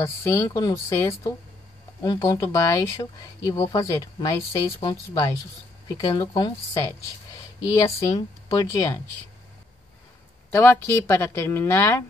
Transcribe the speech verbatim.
cinco no sexto, um ponto baixo e vou fazer mais seis pontos baixos, ficando com sete, e assim por diante. Então aqui, para terminar,